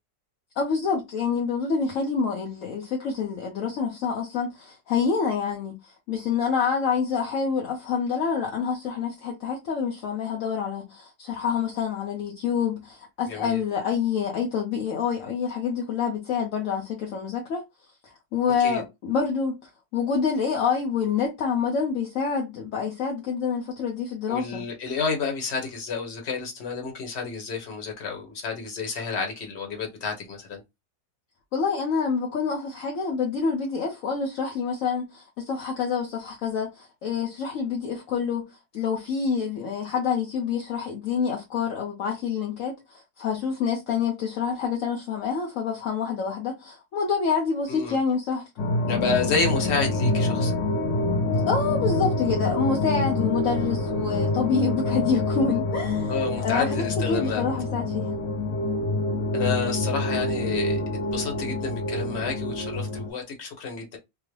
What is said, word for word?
آه بالضبط، يعني الموضوع ده بيخلّي م ال الفكرة ال الدراسة نفسها أصلًا هيّنة يعني، مش إن أنا قاعدة عايزة أحاول أفهم ده، لا، لا، لأ، أنا هاشرح لنفسي حتّة، حتّة واللي مش فاهماه هادوّر على شرحها مثلًا على اليوتيوب، جميل. أسأل أي أي تطبيق إيه آي، أي الحاجات دي كلّها بتساعد برضه على فكرة في المذاكرة، أكيد. وبرضه وجود الAI والنت عامةً بيساعد بقى يساعد جدًا الفترة دي في الدراسة. وال الAI بقى بيساعدِك إزاي أو الذكاء الاصطناعي ده ممكن يساعدِك إزاي في المذاكرة أو يساعدِك إزاي يسهّل عليكِ الواجبات بتاعتِك مثلًا؟ والله أنا لمّا باكون واقفة في حاجة بادّي له الPDF وأقول له اشرح لي مثلًا الصفحة كذا والصفحة كذا، آآ اشرح لي الPDF كلّه، لو في آآ حد على اليوتيوب بيشرح ادّيني أفكار أو ابعت لي اللينكات، فهاشوف ناس تانية بتشرح الحاجات اللي أنا مش فاهماها، فبافهم واحدة، واحدة، الموضوع بيعدّي بسيط إمم. يعني وسهل. أبقى زي مساعد ليكِ شخصي. آه بالضبط كده، مساعد ومُدرِّس وطبيب قد يكون، آه، آآ متعدد حاجات كتير الاستخدامات. بصراحة باساعد فيها. أنا الصراحة يعني اتبسطت جدًا بالكلام معاكِ واتشرّفت بوقتِك، شكرًا جدًا.